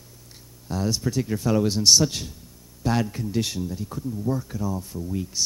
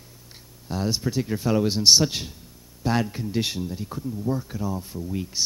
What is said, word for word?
Uh, this particular fellow was in such bad condition that he couldn't work at all for weeks.